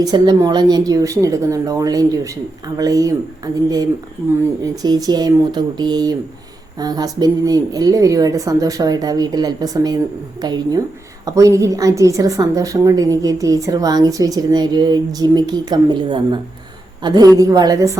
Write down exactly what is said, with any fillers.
ടീച്ചറിൻ്റെ മോളെ ഞാൻ ട്യൂഷൻ എടുക്കുന്നുണ്ട്, ഓൺലൈൻ ട്യൂഷൻ. അവളെയും അതിൻ്റെ ചേച്ചിയായ മൂത്ത കുട്ടിയെയും ഹസ്ബൻഡിനെയും എല്ലാവരുമായിട്ട് സന്തോഷമായിട്ട് ആ വീട്ടിൽ അല്പസമയം കഴിഞ്ഞു. അപ്പോൾ എനിക്ക് ആ ടീച്ചർ സന്തോഷം കൊണ്ട് എനിക്ക് ടീച്ചർ വാങ്ങിച്ചു വെച്ചിരുന്ന ഒരു ജിമിക്കി കമ്മൽ തന്നു. അത് എനിക്ക് വളരെ